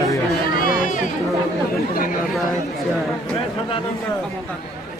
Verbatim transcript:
Sutro, magandang babae.